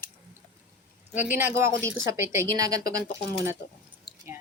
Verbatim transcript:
Ang ginagawa ko dito sa pete, ginaganto-ganto ko muna to. Yan.